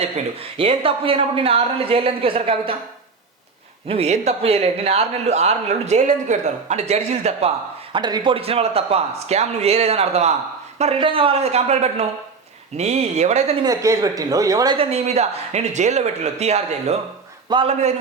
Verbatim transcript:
చెప్పిండు. ఏం తప్పు చేయనప్పుడు నేను ఆరు నెలలు జైలు ఎందుకు వేస్తారు కవిత? నువ్వు ఏం తప్పు చేయలేదు, నేను ఆరు నెలలు ఆరు నెలలు జైలు ఎందుకు పెడతారు? అంటే జడ్జీలు తప్ప, అంటే రిపోర్ట్ ఇచ్చిన వాళ్ళకి తప్ప, స్కామ్ నువ్వు చేయలేదని అర్థమా? మరి రిటర్న్గా వాళ్ళ మీద కంప్లైంట్ పెట్టు. నీ ఎవడైతే నీ మీద కేసు పెట్టిందో, ఎవడైతే నీ మీద నేను జైల్లో పెట్టిందో తీహార్ జైల్లో, వాళ్ళ మీద